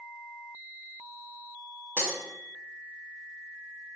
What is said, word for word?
(no speech)